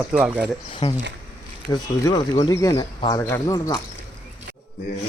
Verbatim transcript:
പത്ത് ആൾക്കാർ ശ്രുതി വളർത്തിക്കൊണ്ടിരിക്കുകയാണ് പാലക്കാട് നിന്ന് കൊണ്ടുവന്നാ